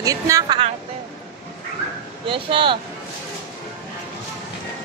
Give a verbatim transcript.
Gitna ka, ate. Yesha.